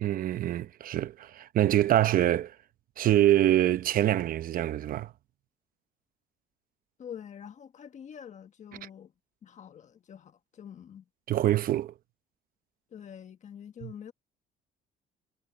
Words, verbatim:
嗯嗯嗯，是。那你这个大学是前两年是这样子是吗？对，然后快毕业了就好了，就好，就嗯就恢复了。对，感觉就没有。